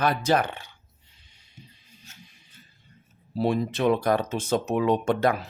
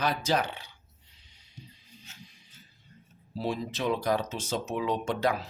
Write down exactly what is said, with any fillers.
Hajar. Muncul kartu sepuluh pedang.